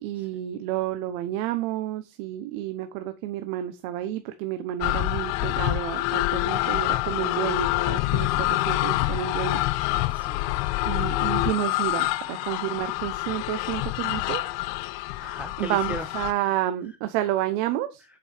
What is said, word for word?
y lo, lo bañamos y, y me acuerdo que mi hermano estaba ahí porque mi hermano era muy pegado al perrito, era como un dueño, y, y dijimos, mira, para confirmar que es cien por ciento Felipe, vamos a, o sea, lo bañamos